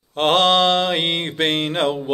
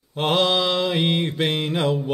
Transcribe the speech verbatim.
I've been a